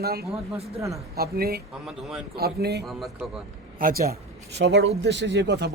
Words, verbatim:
নাম মোহাম্মদ মাসুদ রানা। আপনি? মোহাম্মদ হুমায়ুন কবির। আপনি? মোহাম্মদ খোকন। আচ্ছা, সবার উদ্দেশ্যে যে কথা